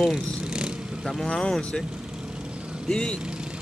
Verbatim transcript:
once. Estamos a once. Y